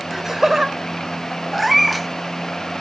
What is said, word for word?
(no speech)